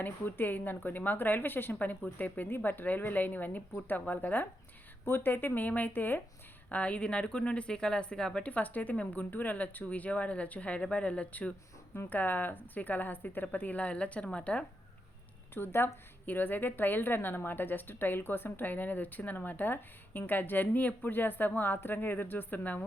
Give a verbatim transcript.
పని పూర్తి అయింది అనుకోండి. మాకు రైల్వే స్టేషన్ పని పూర్తి అయిపోయింది, బట్ రైల్వే లైన్ ఇవన్నీ పూర్తి అవ్వాలి కదా. పూర్తి అయితే మేమైతే ఇది నడుకుడి నుండి శ్రీకాళహస్తి కాబట్టి ఫస్ట్ అయితే మేము గుంటూరు వెళ్ళొచ్చు, విజయవాడ వెళ్ళొచ్చు, హైదరాబాద్ వెళ్ళొచ్చు, ఇంకా శ్రీకాళహస్తి, తిరుపతి ఇలా వెళ్ళొచ్చు అనమాట. చూద్దాం. ఈరోజైతే ట్రైల్ రన్ అనమాట, జస్ట్ ట్రైల్ కోసం ట్రైన్ అనేది వచ్చిందనమాట. ఇంకా జర్నీ ఎప్పుడు చేస్తామో ఆత్రంగా ఎదురు చూస్తున్నాము.